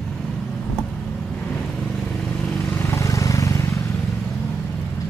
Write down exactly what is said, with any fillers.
(no speech)